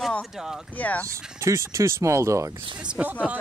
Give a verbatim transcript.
with the dog. Yeah. Two, two small dogs. Two small dogs.